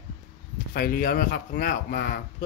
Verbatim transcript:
ไฟเลี้ยวนะครับข้างหน้าออกมา